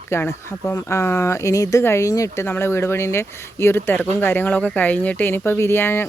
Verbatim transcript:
ാണ് അപ്പം ഇനി ഇത് കഴിഞ്ഞിട്ട് നമ്മളെ വീട് പണീൻ്റെ ഈ ഒരു തിരക്കും കാര്യങ്ങളൊക്കെ കഴിഞ്ഞിട്ട് ഇനിയിപ്പോൾ വിരിയാൻ